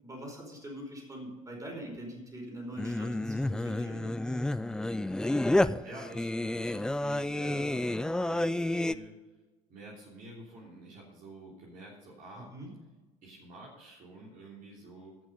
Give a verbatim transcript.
Aber was hat sich denn wirklich von bei deiner Identität in der neuen Stadt mehr zu mir gefunden. Ich habe so gemerkt, so, ah, Mhm. ich mag schon irgendwie so